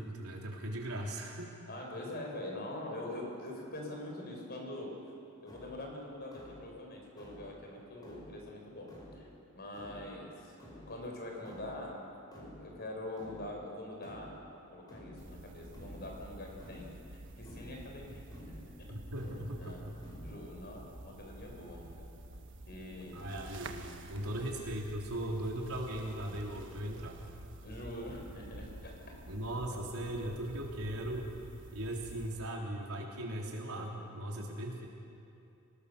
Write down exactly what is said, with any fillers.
Tu deve ter porque é de graça. Ah, pois é, velho. Não, eu, eu, eu fico pensando muito nisso. Quando eu vou demorar muito pra mudar daqui, provavelmente, porque o aluguel aqui é muito, o preço é muito bom. Mas quando eu tiver que mudar, eu quero mudar, eu vou mudar, vou colocar isso na cabeça, vou mudar pra um lugar que tem piscina e academia. Juro, não, uma academia boa. E... Ah, é, com todo respeito, eu sou doido pra alguém mudar daí logo pra eu entrar. Juro. Nossa, sério, é tudo que eu quero. E assim, sabe, vai que, né, sei lá, nossa, ia ser perfeito.